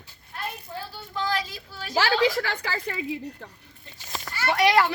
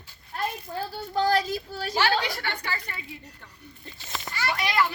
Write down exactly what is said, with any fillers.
Ai, foi um dos mal ali, pula de Bora o bicho das caras erguidas, então. Ei,